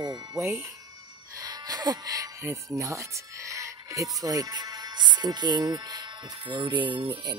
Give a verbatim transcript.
way. And it's not. It's like sinking and floating and